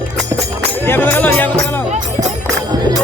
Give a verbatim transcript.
ইয়া কথা গেল ইয়া কথা গেল